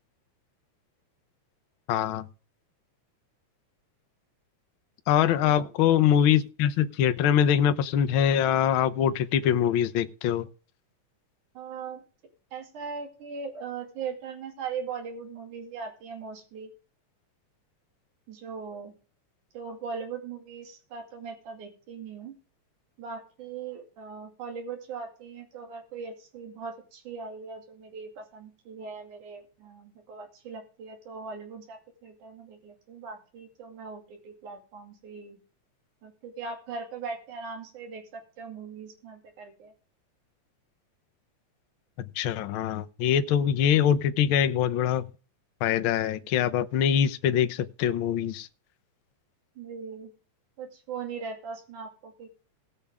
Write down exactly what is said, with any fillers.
हाँ। और आपको मूवीज कैसे थिएटर में देखना पसंद है या आप ओटीटी पे मूवीज देखते हो? अ, ऐसा है कि थिएटर में सारी बॉलीवुड मूवीज ही आती है मोस्टली। जो जो बॉलीवुड मूवीज का तो मैं इतना देखती नहीं हूँ। बाकी हॉलीवुड जो आती हैं, तो अगर कोई अच्छी बहुत अच्छी आई है जो मेरी पसंद की है, मेरे अ, मेरे को अच्छी लगती है, तो हॉलीवुड जाके थिएटर में देख लेती हूँ। बाकी तो मैं ओटीटी प्लेटफॉर्म से ही, क्योंकि आप घर पे बैठ के आराम से देख सकते हो मूवीज मजे करके। अच्छा, हाँ, ये तो ये ओटीटी का एक बहुत बड़ा फायदा है कि आप अपने ईज पे देख सकते हो मूवीज। जी, कुछ वो नहीं रहता उसमें आपको कि